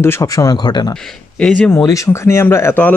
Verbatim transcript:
কিন্তু সবসময় ঘটে না। এই যে মৌলিক সংখ্যা নিয়ে আমরা এত